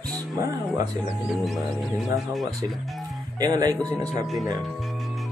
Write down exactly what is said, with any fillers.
mahawa sila, hindi mo ma, hindi mahawa sila. Kaya nga lagi ko sinasabi na